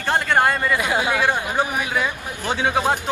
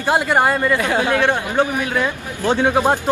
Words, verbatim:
निकाल कर आए मेरे साथ मिलने, हम लोग भी मिल रहे हैं बहुत दिनों के बाद। तो